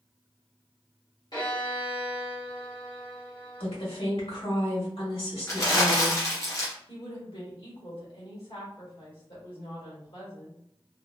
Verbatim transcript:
Like the faint cry of unassisted rage. He would have been equal to any sacrifice that was not unpleasant.